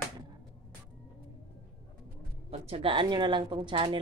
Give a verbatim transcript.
Pagtsagaan nyo na lang tong channel